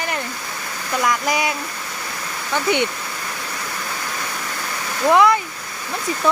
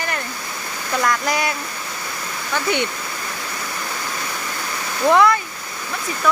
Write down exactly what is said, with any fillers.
ตลาดแรงวันถิดโว้ยมันสิโต